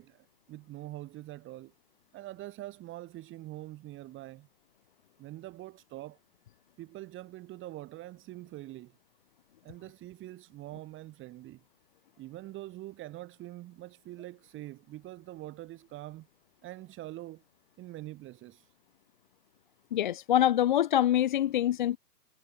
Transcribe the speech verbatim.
with no houses at all, and others have small fishing homes nearby. When the boat stops, people jump into the water and swim freely, and the sea feels warm and friendly. Even those who cannot swim much feel like safe because the water is calm and shallow in many places. Yes, one of the most amazing things in